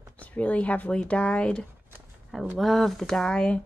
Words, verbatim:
It's really heavily dyed. I love the dye.